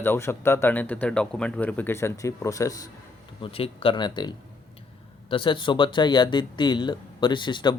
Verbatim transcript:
जाऊ शकतात आणि तिथे डॉक्युमेंट व्हेरिफिकेशनची प्रोसेस तुमची करण्यात येईल. तसेच सोबतच्या यादीतील परिशिष्ट